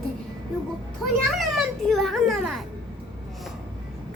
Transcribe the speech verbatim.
요거 토니 하나만 필요해, 하나만.